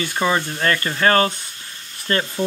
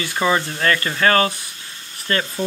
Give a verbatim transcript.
These cards of active house. Step four.